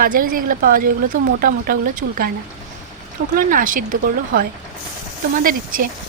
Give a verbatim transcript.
বাজারে যেগুলো পাওয়া যায় ওগুলো তো মোটা মোটাগুলো চুলকায় না, ওগুলো না সিদ্ধ করলেও হয়, তোমাদের ইচ্ছে।